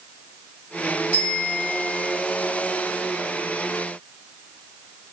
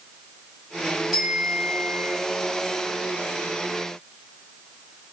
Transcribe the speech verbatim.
(no speech)